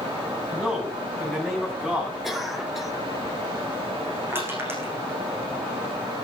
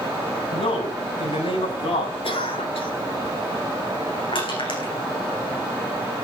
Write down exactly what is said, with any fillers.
No, in the name of God.